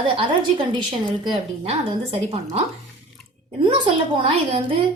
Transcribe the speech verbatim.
அது allergy condition இருக்குது அப்படின்னா அதை வந்து சரி பண்ணணும். இன்னும் சொல்ல போனால் இது வந்து